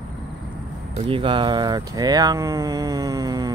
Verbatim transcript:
여기가 계양